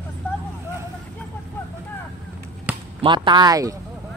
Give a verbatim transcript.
Matay.